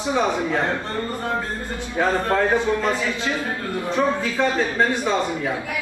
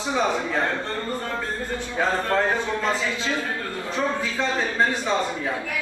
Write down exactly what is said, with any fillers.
lazım yani. Yani fayda bulması için çok dikkat etmeniz lazım yani.